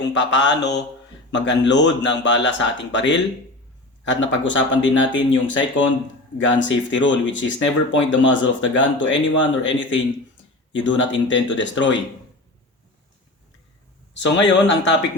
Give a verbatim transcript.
kung paano mag-unload ng bala sa ating baril. At napag-usapan din natin yung second gun safety rule, which is never point the muzzle of the gun to anyone or anything you do not intend to destroy. So ngayon, ang topic